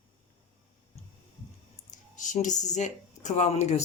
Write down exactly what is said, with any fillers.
Şimdi size kıvamını göstereyim.